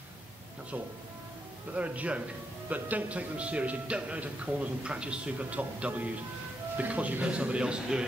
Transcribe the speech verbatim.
That's all. But they're a joke. But don't take them seriously. Don't go into corners and practice super top W's because you've had somebody else do it.